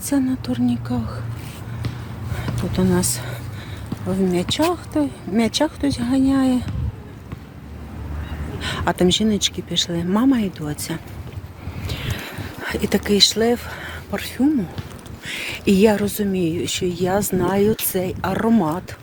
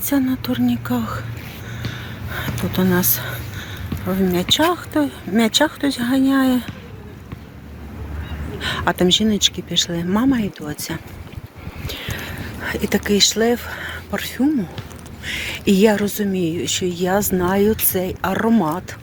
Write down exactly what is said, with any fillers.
Це на турніках. Тут у нас в м'ячах, м'ячах хтось ганяє. А там жіночки пішли, мама і доця. І такий шлейф парфюму. І я розумію, що я знаю цей аромат.